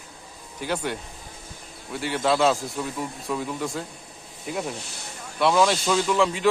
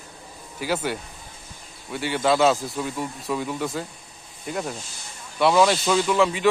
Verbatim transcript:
ঠিক আছে, ওইদিকে দাদা আছে ছবি তুল ছবি তুলতেছে। ঠিক আছে, তো আমরা অনেক ছবি তুললাম, ভিডিও